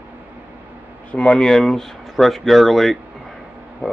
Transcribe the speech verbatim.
some onions, fresh garlic,